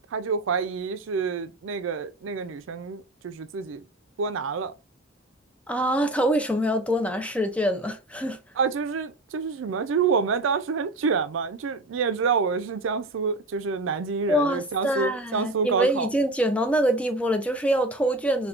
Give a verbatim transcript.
他就怀疑是那个那个女生就是自己多拿了。啊，他为什么要多拿试卷呢？啊，就是就是什么，就是我们当时很卷嘛，就是你也知道我是江苏，就是南京人，就哇塞，江苏江苏你们已高考。经卷到那个地步了，就是要偷卷子